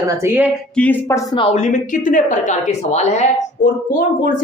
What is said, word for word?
करना चाहिए कि इस प्रश्नावली में कितने प्रकार के सवाल है और कौन कौन से